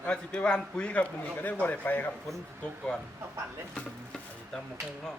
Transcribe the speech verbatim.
อาจจะไปว่านปุ๋ยครับวันนี้ก็ได้บ่ได้ไปครับฝนตกก่อนเอาปั่นเลยไอ้ตำมะฮุ่งเนาะ